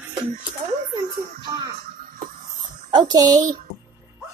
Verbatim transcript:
Go into the bath. Okay.